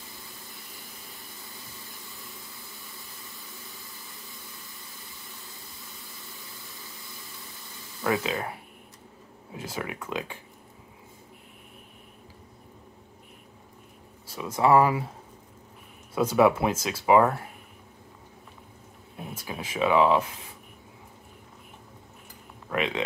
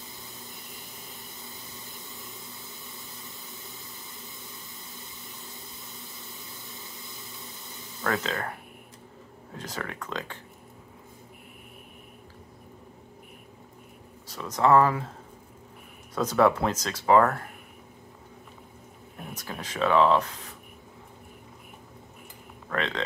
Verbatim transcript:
Right there. I just heard it click. So it's on. So it's about zero point six bar. And it's going to shut off right there.